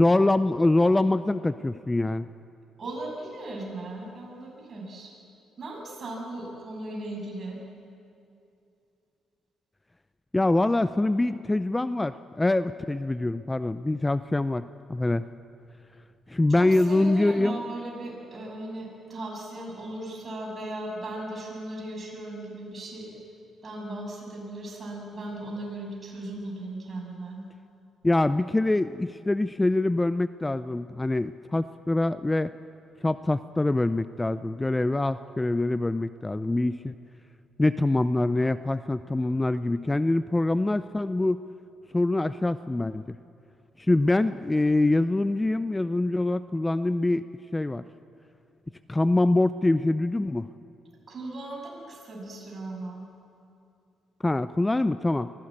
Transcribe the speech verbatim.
Zorlan, zorlanmaktan kaçıyorsun yani. Olabilir mi? Ya, olabilir. Ne yapsam bu konuyla ilgili? Ya vallahi sana bir tecrübem var. Evet, tecrübe diyorum, pardon. Bir tavsiyem var. Affedersin. Şimdi ben Çok sevinirim yazılımcıyım. ya, böyle bir, eee, hani, tavsiyen olursa veya ben de şunları yaşıyorum gibi bir şeyden bahsedebilirsen ben de ona göre bir çözüm bulayım kendime. Ya bir kere işleri şeyleri bölmek lazım. Hani task'lara ve subtask'lara bölmek lazım. Görev ve alt görevleri bölmek lazım. Bir işi ne tamamlar, ne yaparsan tamamlar gibi. Kendini programlarsan bu sorunu aşarsın bence. Şimdi ben e, yazılımcıyım. Yazılımcı olarak kullandığım bir şey var. Hiç Kanban board diye bir şey duydun mu? Kullandım kısa bir süre ama. Ha, kullandın mı? Tamam.